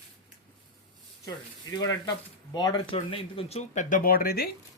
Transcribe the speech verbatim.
చూడండి ఇది కూడా అట్లా బార్డర్ చూడండి, ఇది కొంచెం పెద్ద బార్డర్, ఇది